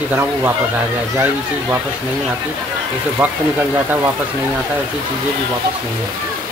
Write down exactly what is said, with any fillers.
इसी तरह वो वापस आ गया। जाए भी चीज़ वापस नहीं आती, जैसे वक्त निकल जाता है वापस नहीं आता, ऐसी चीज़ें भी वापस नहीं आती।